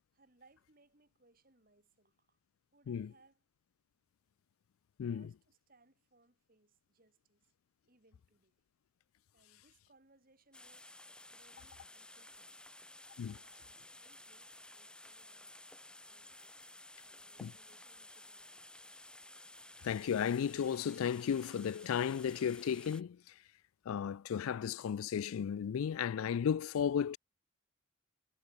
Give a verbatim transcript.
Her life make me question myself. Would I Hmm. have Hmm. trust to stand firm face justice even today? And this conversation was really helpful for me. Hmm. Thank you. Thanks for your uh, information you put on me. Thank you. I need to also thank you for the time that you have taken uh, to have this conversation with me, and I look forward